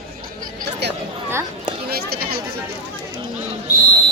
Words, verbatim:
हा